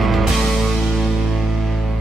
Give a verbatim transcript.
(no speech)